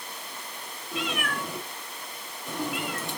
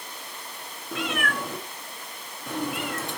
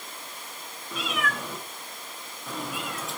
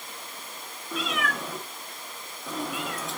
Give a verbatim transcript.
(no speech)